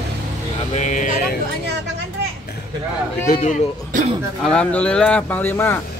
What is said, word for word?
Amin. Itu dulu. Alhamdulillah Panglima.